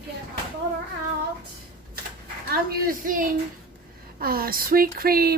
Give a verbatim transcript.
Get my butter out. I'm using uh, sweet cream.